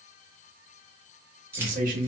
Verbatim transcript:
sensation